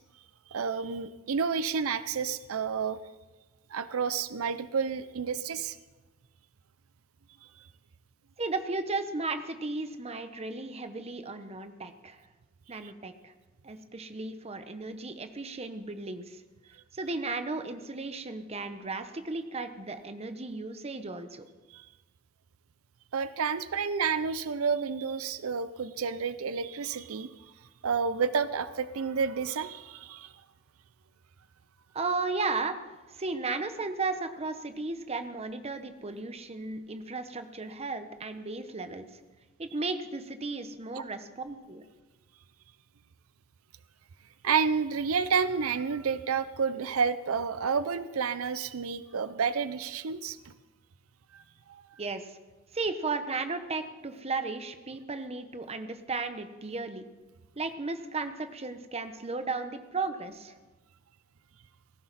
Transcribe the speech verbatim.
um, innovation access uh, across multiple industries. See, the future smart cities might rely heavily on non tech, nanotech, especially for energy efficient buildings. So, the nano insulation can drastically cut the energy usage also. Uh, transparent nano solar windows uh, could generate electricity uh, without affecting the design. Oh, yeah. See, nanosensors across cities can monitor the pollution, infrastructure health, and waste levels. It makes the cities more responsive. And real-time nano data could help uh, urban planners make uh, better decisions. Yes. See, for nanotech to flourish, people need to understand it clearly. Like misconceptions can slow down the progress.